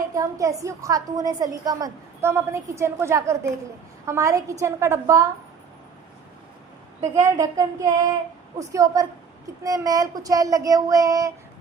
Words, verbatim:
कि हम कैसी खातून है सलीकामंद, तो हम अपने किचन को जाकर देख लें। हमारे किचन का डब्बा बगैर ढक्कन के है, उसके ऊपर कितने मैल कुचैल लगे हुए हैं,